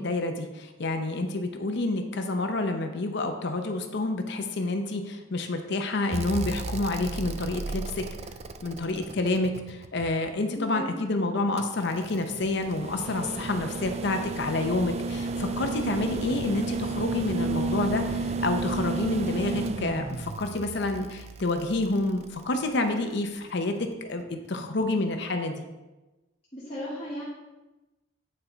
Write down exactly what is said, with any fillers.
الدايرة دي، يعني أنتِ بتقولي إنِّك كذا مرّة لمّا بييجوا أو تقعدي وسطهم بتحسّي إن أنتِ مش مرتاحة، إنّهم بيحكموا عليكِ من طريقة لبسِك، من طريقة كلامِك. آآ أنتِ طبعًا أكيد الموضوع مأثّر عليكِ نفسيًا ومأثّر على الصحة النفسية بتاعتِك، على يومِك. فكّرتِ تعملي إيه إن أنتِ تخرجي من الموضوع ده أو تخرّجيه من دماغِك؟ آه، فكّرتِ مثلًا تواجهيهم، فكّرتِ تعملي إيه في حياتِك آآ تخرجي من الحالة دي؟ بصراحة يعني